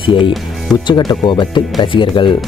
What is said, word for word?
உச்சகட்ட கோபத்தில் ரசிகர்கள்.